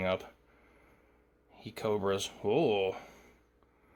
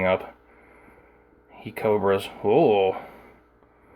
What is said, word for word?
up. He cobras. Oh.